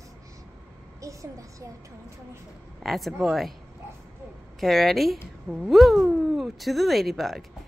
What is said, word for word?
That's a boy. Okay, ready? Woo! To the ladybug.